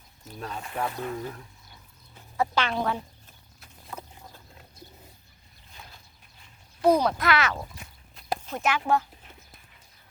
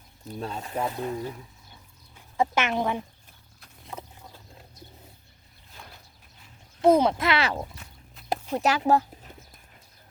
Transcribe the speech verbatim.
หนาตาบือเอาตังก่อนปูหมักข้าวผู้จักบ่